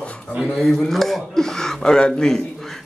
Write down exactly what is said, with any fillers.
I mean, I don't even know. Alright, neat.